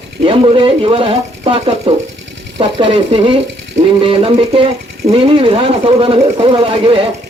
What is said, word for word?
ಎಂಬುದೇ ಇವರ ತಾಕತ್ತು. ಸಕ್ಕರೆ ಸಿಹಿ, ನಿಂಬೆ ನಂಬಿಕೆ, ಮಿನಿ ವಿಧಾನಸೌಧ ಸೌಧವಾಗಿವೆ